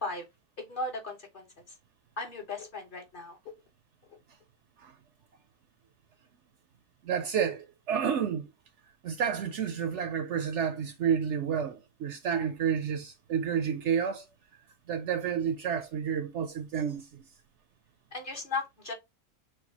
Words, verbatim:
Five, ignore the consequences. I'm your best friend right now. That's it. The stacks we choose reflect our personalities weirdly well. Your stack encourages encouraging chaos. That definitely tracks with your impulsive tendencies. And your snack just